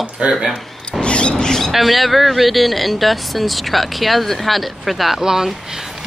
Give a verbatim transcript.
Hurry up, man. I've never ridden in Dustin's truck. He hasn't had it for that long.